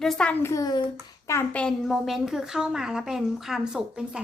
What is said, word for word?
The Sun คือการเป็นโมเมนต์คือเข้ามาแล้วเป็นความสุขเป็นแสง